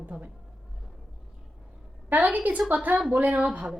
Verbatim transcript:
হবে। তার আগে কিছু কথা বলে নেওয়া ভালো।